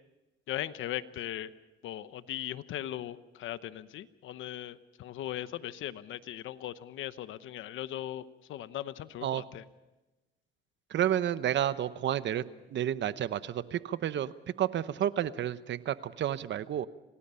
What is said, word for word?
여행 계획들, 뭐, 어디 호텔로 가야 되는지, 어느 장소에서 몇 시에 만날지, 이런 거 정리해서 나중에 알려줘서 만나면 참 좋을 것 어, 같아. 그러면은 내가 너 공항에 내릴, 내린 날짜에 맞춰서 픽업해줘, 픽업해서 서울까지 데려줄 테니까 걱정하지 말고